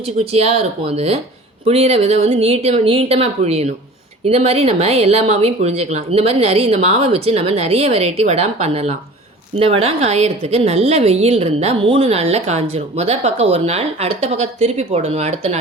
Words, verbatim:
குச்சி குச்சியாக இருக்கும். அது புழியிற விதம் வந்து நீட்டமாக நீட்டமாக புழியணும். இந்த மாதிரி நம்ம எல்லா மாவையும் புழிஞ்சிக்கலாம். இந்த மாதிரி நிறைய இந்த மாவை வச்சு நம்ம நிறைய வெரைட்டி வடாம் பண்ணலாம். இந்த வடாம் காயறதுக்கு நல்ல வெயில் இருந்தால் மூணு நாளில் காஞ்சிரும். மொதல் பக்கம் ஒரு நாள், அடுத்த பக்கம் திருப்பி போடணும் அடுத்த நாள்.